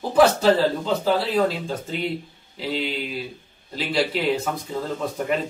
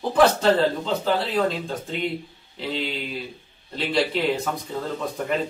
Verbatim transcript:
ಉಪಸ್ಥ. ಉಪಸ್ಥ ಅಂದ್ರೆ ಯೋನಿ ಅಂತ ಸ್ತ್ರೀ ಈ ಲಿಂಗಕ್ಕೆ ಸಂಸ್ಕೃತದಲ್ಲಿ ಉಪಸ್ಥ ಕರೀತಾರೆ.